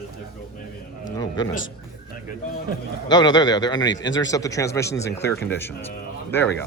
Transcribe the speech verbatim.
Oh, goodness. Not good. No, no, there they are. They're underneath. Intercept the transmissions in clear conditions. There we go.